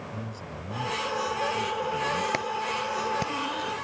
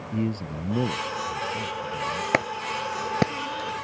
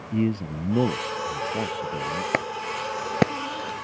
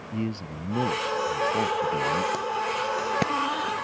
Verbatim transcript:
He is the most responsible one.